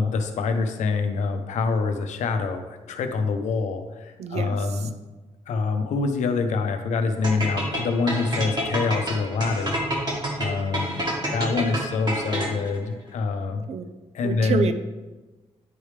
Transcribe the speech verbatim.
The spider saying, um, "Power is a shadow, a trick on the wall." Yes. Um, um, who was the other guy? I forgot his name now. The one who says chaos is a ladder. Um, that one is so, so good. Um, and Mercurian. then